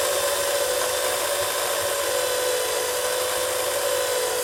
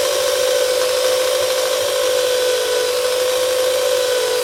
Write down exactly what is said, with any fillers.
(no speech)